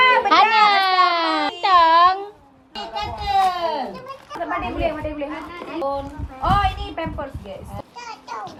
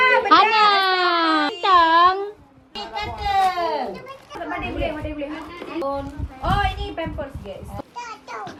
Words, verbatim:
하나, tang. Oh, ini Pampers guys.